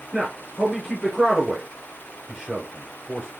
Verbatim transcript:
Now, help me keep the crowd away. He shoved me forcefully.